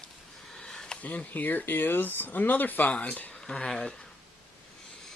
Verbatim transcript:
And here is another find I had.